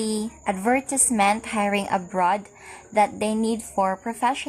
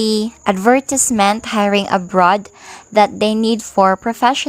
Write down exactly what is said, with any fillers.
The advertisement hiring abroad that they need for professionals.